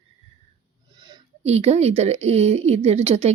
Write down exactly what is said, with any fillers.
ಈಗ ಇದರ ಈ ಇದರ ಜೊತೆಗೆ